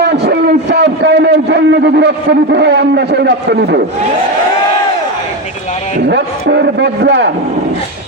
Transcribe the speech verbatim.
সেই ইনসাফ কায়েমের জন্য যদি রক্ত দিতে হয় আমরা সেই রক্ত নিব। রক্তের বদলা